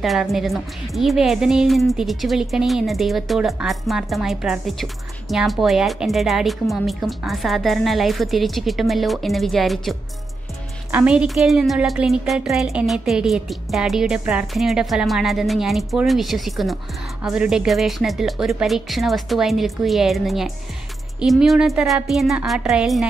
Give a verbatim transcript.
തളർന്നിരുന്നു. ഈ വേദനയിൽ നിന്ന് തിരിച്ചു വിളിക്കണേ എന്ന് ദൈവത്തോട് ആത്മാർത്ഥമായി പ്രാർത്ഥിച്ചു. ഞാൻ പോയാൽ എൻ്റെ ഡാഡിക്കും മമ്മിക്കും ആ സാധാരണ ലൈഫ് തിരിച്ചു കിട്ടുമല്ലോ എന്ന് വിചാരിച്ചു. അമേരിക്കയിൽ നിന്നുള്ള ക്ലിനിക്കൽ ട്രയൽ എന്നെ തേടിയെത്തി. ഡാഡിയുടെ പ്രാർത്ഥനയുടെ ഫലമാണ് അതെന്ന് ഞാൻ ഇപ്പോഴും വിശ്വസിക്കുന്നു. അവരുടെ ഗവേഷണത്തിൽ ഒരു പരീക്ഷണ വസ്തുവായി നിൽക്കുകയായിരുന്നു ഞാൻ. ഇമ്മ്യൂണോതെറാപ്പി എന്ന ആ ട്രയൽ